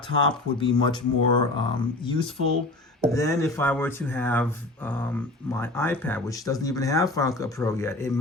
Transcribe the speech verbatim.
Top would be much more um, useful than if I were to have um, my iPad, which doesn't even have Final Cut Pro yet. It